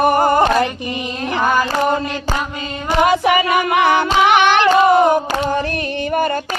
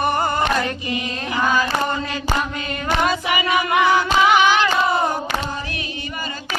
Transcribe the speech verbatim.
હરકી હાલો ને તમે વસનમાં મારો ફરી વરતે